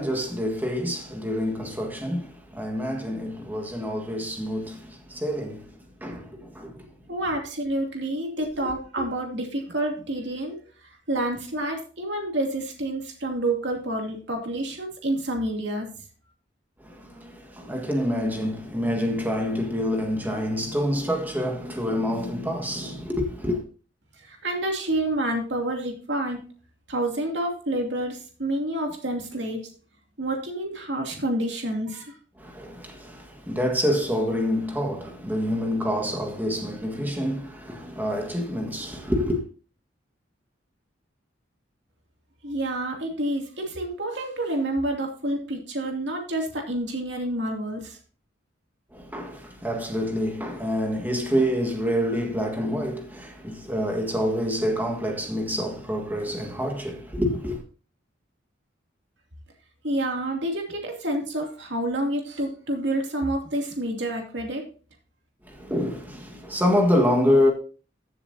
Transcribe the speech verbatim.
Just their face during construction. I imagine it wasn't always smooth sailing. Oh, absolutely. They talk about difficult terrain, landslides, even resistance from local pol- populations in some areas. I can imagine. Imagine trying to build a giant stone structure through a mountain pass. And the sheer manpower required, thousands of laborers, many of them slaves, working in harsh conditions. That's a sobering thought, the human cost of these magnificent uh, achievements. Yeah, it is. It's important to remember the full picture, not just the engineering marvels. Absolutely. And history is rarely black and white, it's, uh, it's always a complex mix of progress and hardship. Yeah, did you get a sense of how long it took to build some of these major aqueducts? Some of the longer